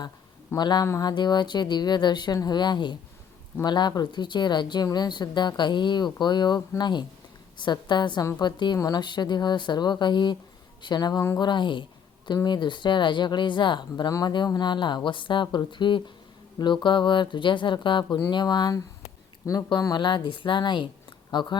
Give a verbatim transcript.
मला महादेवाचे दिव्य दर्शन हवे आहे. मला पृथ्वीचे राज्य मिळूनसुद्धा काहीही उपयोग नाही. सत्ता, संपत्ती, मनुष्यदेह सर्व काही क्षणभंगूर आहे. तुम्ही दुसऱ्या राजाकडे जा. ब्रह्मदेव म्हणाला, वत्सा, पृथ्वी लोकावर तुझ्यासारखा पुण्यवान नृप मला दिसला नाही. अखंड